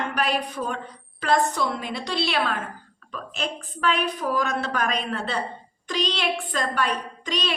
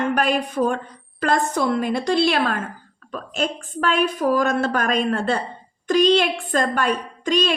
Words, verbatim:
By four plus ഒന്നിന് തുല്യമാണ്. അപ്പോൾ എക്സ് ബൈ ഫോർ എന്ന് പറയുന്നത് ത്രീ എക്സ് ബൈ ത്രീ